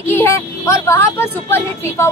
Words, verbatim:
की है और वहाँ पर सुपर हिट फीफा